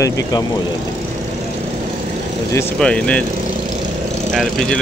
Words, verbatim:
भी कम हो जाती है। तो जिस भाई ने एल पी जी